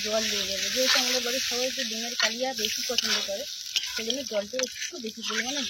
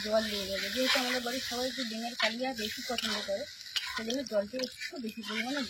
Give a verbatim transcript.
জল দিয়ে দেবো। যেহেতু আমাদের বাড়ির সবাই একটু ডিমের কালিয়া বেশি পছন্দ করে, সেজন্য জলটা একটু বেশি পরিমাণে